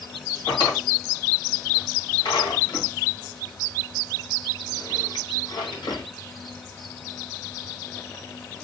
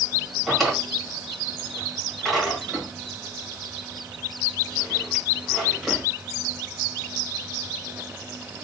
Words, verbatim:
(no speech)